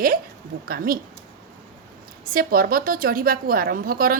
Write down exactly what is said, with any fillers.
ଏ ବୋକାମୀ। ସେ ପର୍ବତ ଚଢ଼ିବାକୁ ଆରମ୍ଭ କରନ୍ତି।